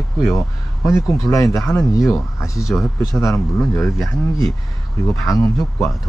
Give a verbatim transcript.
했고요. 허니콤 블라인드 하는 이유 아시죠? 햇볕 차단은 물론 열기, 한기, 그리고 방음 효과,